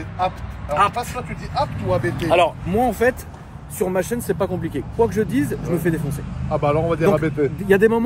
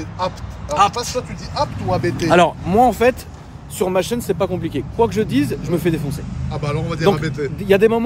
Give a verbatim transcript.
Apte. Alors, apte. Je sais pas si toi tu dis apte ou A B T. Alors, moi en fait, sur ma chaîne, c'est pas compliqué. Quoi que je dise, je me fais défoncer. Ah bah alors on va dire donc, A B T. Il y a des moments.